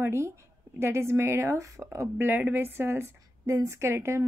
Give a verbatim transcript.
body that is made of uh, blood vessels, then skeletal